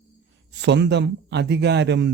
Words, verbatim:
സ്വന്തം അധികാരം